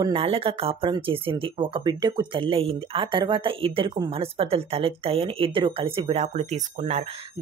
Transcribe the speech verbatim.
కొన్నాళ్ళగా కాపురం చేసింది. ఒక బిడ్డకు తెల్లయింది. ఆ తర్వాత ఇద్దరికి మనస్పర్ధలు తలెత్తాయని ఇద్దరు కలిసి విడాకులు తీసుకున్నారు.